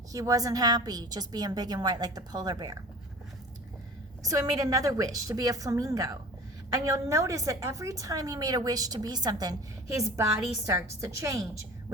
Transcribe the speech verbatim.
He wasn't happy just being big and white like the polar bear. So he made another wish to be a flamingo. And you'll notice that every time he made a wish to be something, his body starts to change.